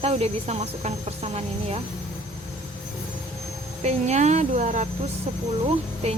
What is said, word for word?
Kita udah bisa masukkan ke persamaan ini ya. P nya dua ratus sepuluh, T